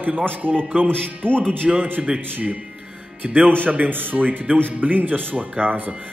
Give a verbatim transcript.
que nós colocamos tudo diante de Ti. Que Deus te abençoe, que Deus blinde a sua casa.